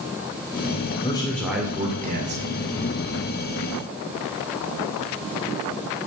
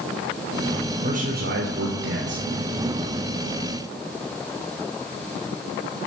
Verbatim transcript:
The purser's eyes were dancing.